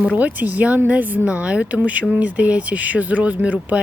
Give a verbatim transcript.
році я не знаю, тому що мені здається, що з розміру